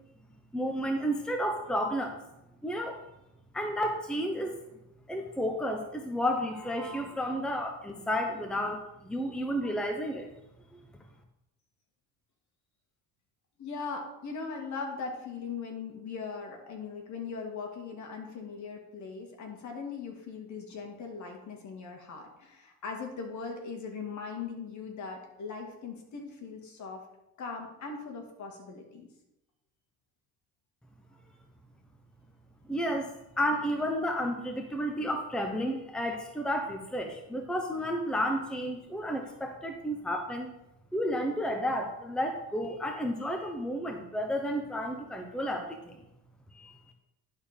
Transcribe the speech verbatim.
movement instead of problems. You know, and that change is in focus is what refresh you from the inside without you even realizing it. Yeah, you know, I love that feeling when we are, I mean, like when you are walking in an unfamiliar place and suddenly you feel this gentle lightness in your heart, as if the world is reminding you that life can still feel soft, calm, and full of possibilities. Yes, and even the unpredictability of traveling adds to that refresh because when plans change or unexpected things happen, you learn to adapt, let go, and enjoy the moment rather than trying to control everything.